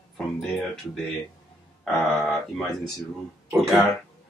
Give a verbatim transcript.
from there to the uh, emergency room, okay. E R,